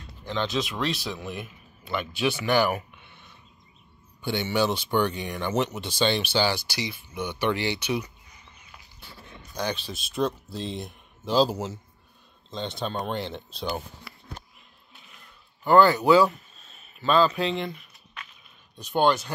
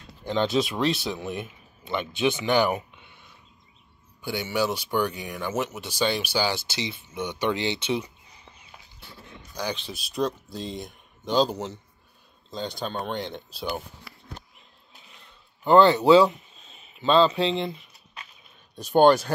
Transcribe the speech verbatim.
And I just recently, like just now, put a metal spurge in. I went with the same size teeth, the thirty-eight tooth. I actually stripped the the other one last time I ran it. So, all right, well, my opinion, as far as